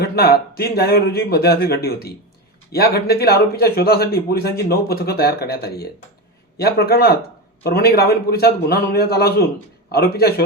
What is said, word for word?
घटना तीन जानेवारी रोजी मध्यरात्री घडली होती. या घटनेतील आरोपीच्या शोधासाठी पोलिसांची नऊ पथकं तयार करण्यात आली आहेत. या प्रकरणात परभणी ग्रामीण पोलिसात गुन्हा नोंदवण्यात आला असून आरोपीच्या